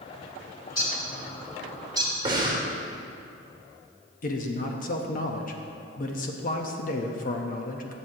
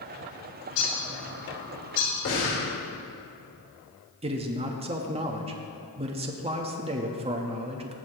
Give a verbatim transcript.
It is not itself knowledge, but it supplies the data for our knowledge